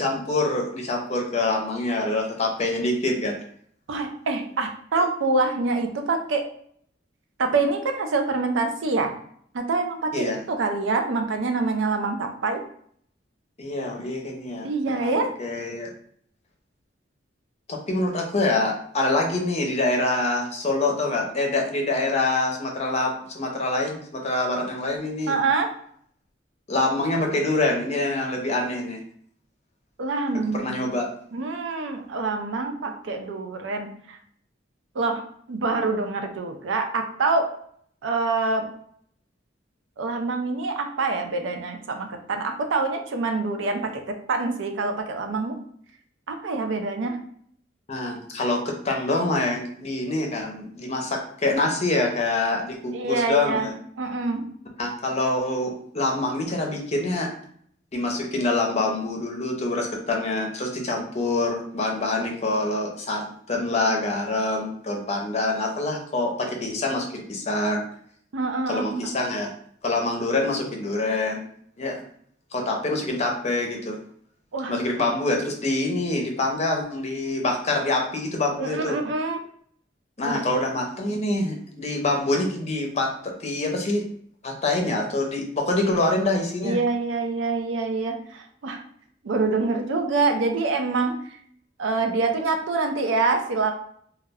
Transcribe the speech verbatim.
Campur dicampur ke lamangnya, ada tapenya dikit kan. Oh, eh atau buahnya itu pakai tape ini kan hasil fermentasi ya? Atau emang pakai Iya. itu kali ya? Makanya namanya lamang tapai. Iya, iya kayaknya. Iya ya? Oke. Tapi menurut aku ya ada lagi nih di daerah Solo tau gak? Eh da- di daerah Sumatera La- Sumatera lain, Sumatera Barat yang lain ini Heeh. lamangnya pakai durian. Ini yang lebih aneh nih. Aku pernah Lam, nyoba. hmm, lamang pakai duren. Loh, baru dengar juga. Atau eh, lamang ini apa ya bedanya sama ketan? Aku taunya cuman durian pakai ketan sih. Kalau pakai lamang, apa ya bedanya? Nah, kalau ketan doang mah ya di ini kan dimasak kayak nasi ya, kayak Iya, dikukus doang iya. ya. Mm-mm. Nah, kalau lamang ini cara bikinnya dimasukin dalam bambu dulu tuh beras ketannya, terus dicampur bahan-bahannya kalau santan lah, garam, daun pandan, apalah kok pakai pisang masukin pisang. Kalau mau Heeh. pisang ya, kalau emang durian masukin durian. Ya, kalau tape masukin tape gitu. Wah, Masukin bambu ya, terus di ini dipanggang, dibakar di api gitu bambunya mm-mm, tuh. mm-mm. Nah, Wah, kalau udah mateng ini di bambunya di pat di apa sih? Patahin ya atau di pokoknya dikeluarin dah isinya. iya, iya, iya, iya, iya. Wah, baru denger juga. Jadi emang eh, dia tuh nyatu nanti ya, silap